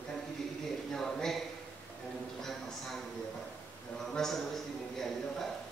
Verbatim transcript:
kan ide-ide punya Warneh yang membutuhkan pasang gitu ya Pak. Nah, masa nulis di media juga Pak.